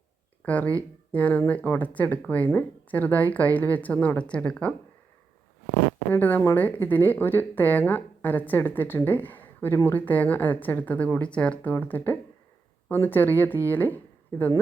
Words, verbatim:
കറി ഞാനൊന്ന് ഉടച്ചെടുക്കുവായിരുന്നു. ചെറുതായി കയ്യിൽ വെച്ചൊന്ന് ഉടച്ചെടുക്കാം. എന്നിട്ട് നമ്മൾ ഇതിന് ഒരു തേങ്ങ അരച്ചെടുത്തിട്ടുണ്ട്. ഒരു മുറി തേങ്ങ അരച്ചെടുത്തത് കൂടി ചേർത്ത് കൊടുത്തിട്ട് ഒന്ന് ചെറിയ തീയിൽ ഇതൊന്ന്